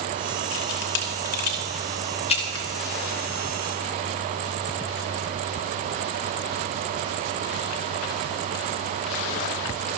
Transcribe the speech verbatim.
(no speech)